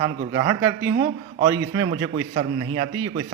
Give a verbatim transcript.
स्थान को ग्रहण करती हूँ और इसमें मुझे कोई शर्म नहीं आती, ये कोई